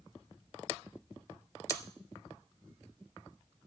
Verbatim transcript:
(no speech)